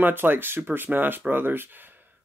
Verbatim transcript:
Much like Super Smash Brothers,